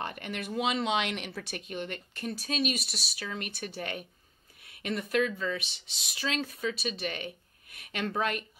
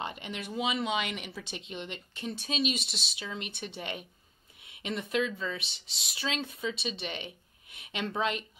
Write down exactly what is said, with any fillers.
God. And there's one line in particular that continues to stir me today. In the third verse, strength for today and bright